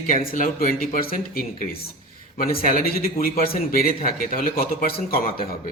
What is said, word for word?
Cancel out twenty percent increase, মানে salary যদি কুড়ি পার্সেন্ট বেড়ে থাকে তাহলে কত পার্সেন্ট কমাতে হবে।